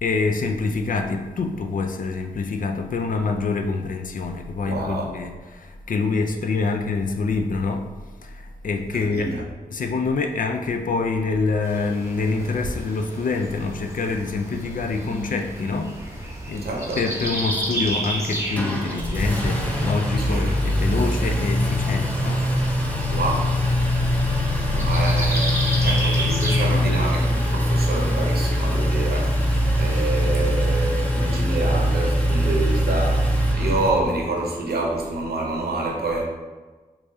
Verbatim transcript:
e semplificati, e tutto può essere semplificato per una maggiore comprensione, che poi è quello che, che lui esprime anche nel suo libro, no? E che secondo me è anche poi nel, nell'interesse dello studente, no? Cercare di semplificare i concetti, no? Per, per uno studio anche più intelligente, logico, e veloce e efficiente. Wow! Eh, questa mattina il professore bravissimo all'idea ingegnere dal punto di vista. Io mi ricordo studiavo questo manuale manuale, poi